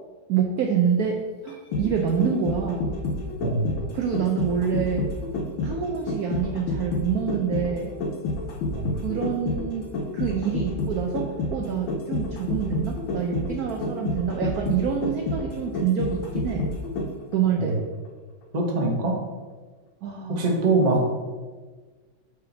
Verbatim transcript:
먹게 됐는데 입에 맞는 거야. 그리고 나는 원래 한국 음식이 아니면 잘 못 먹는데 그런 그 일이 있고 나서 어, 나 좀 적응됐나? 나 우리나라 사람 됐나? 약간 이런 생각이 좀 든 적이 있긴 해. 너 말대로. 그렇다니까? 아... 혹시 또 막